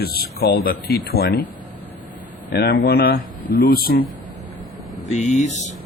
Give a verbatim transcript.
is called a T twenty, and I'm gonna loosen these